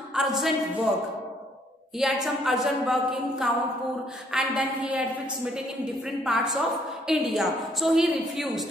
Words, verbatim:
urgent work. He had some urgent work in Kanpur, and then he had fixed meeting in different parts of India. So he refused.